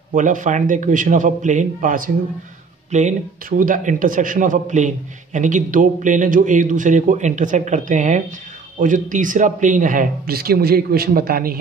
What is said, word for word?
बोला find the equation of a plane passing plane through the intersection of a plane, यानी कि दो plane है जो एक दूसरे को इंटरसेक्ट करते हैं और जो तीसरा प्लेन है जिसकी मुझे इक्वेशन बतानी है